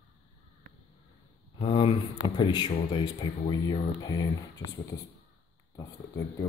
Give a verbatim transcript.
Um, I'm pretty sure these people were European, just with the stuff that they'd built.